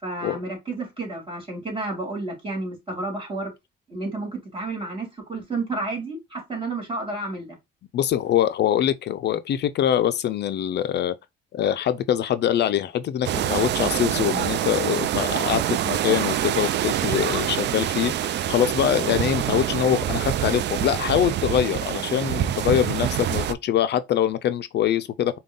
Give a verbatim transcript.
فمركّزة في كده، فعشان كده باقول لك يعني مستغربة حوار إن أنت ممكن تتعامل مع ناس في call center عادي، حاسة إن أنا مش هاقدر أعمل ده. بُصّي، هو هو أقول لِك هو في فكرة بس إن ال آآ حد كذا حد قال لي عليها، حتّة إنّك ما تتعوّدش على الsafe zone إن أنت آآ ما قعدت في مكان وكده وفضلت شغّال فيه، خلاص بقى يعني إيه ما تتعوّدش إن هو أنا خدت عليهم، لأ حاول تغيّر علشان تغيّر من نَفْسك ما تخُشش بقى حتّى لو المكان مش كويس وكده،